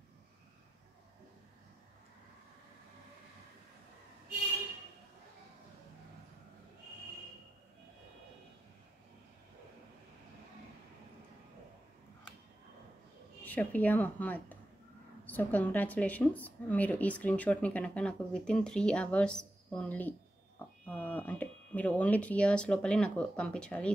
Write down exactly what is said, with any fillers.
Shafia Mohammed. So congratulations, మీరు ఈ screen షాట్ని కనుక నాకు with in three hours only అంటే మీరు ఓన్లీ త్రీ అవర్స్ లోపలే నాకు పంపించాలి.